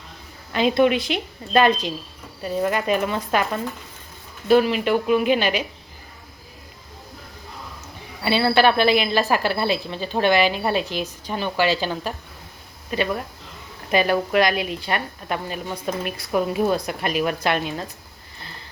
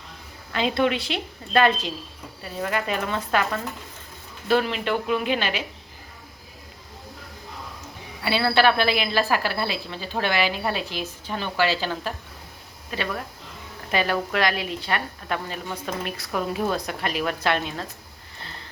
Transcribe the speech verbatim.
आणि थोडीशी दालचिनी. तर हे बघा आता याला मस्त आपण दोन मिनटं उकळून घेणार आहे आणि नंतर आपल्याला एंडला साखर घालायची, म्हणजे थोड्या वेळाने घालायची छान उकळल्याच्या नंतर. तर हे बघा आता याला उकळ आलेली छान. आता आपण याला मस्त मिक्स करून घेऊ असं खालीवर चाळणीनंच.